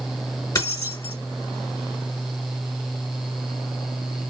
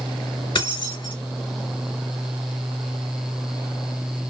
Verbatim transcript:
(no speech)